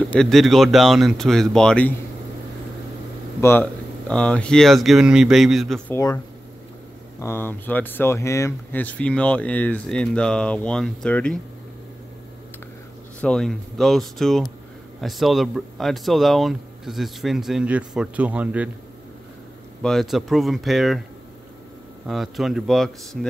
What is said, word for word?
It did go down into his body, but uh, he has given me babies before, um, so I'd sell him. His female is in the one thirty. Selling those two. I sell the I'd sell that one because his fin's injured for two hundred, but it's a proven pair, uh, two hundred bucks. And then